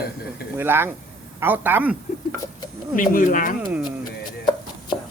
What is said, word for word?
มือล้างเอาตำนี่มือล้าง